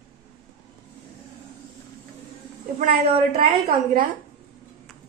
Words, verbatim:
இப்போ நான் இதை ஒரு ட்ரையல் காமிக்கிறேன்.